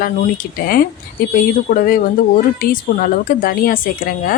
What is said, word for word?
நுணுக்கிட்டேன். இப்போ இது கூடவே வந்து ஒரு டீஸ்பூன் அளவுக்கு தனியா சேர்க்குறேங்க.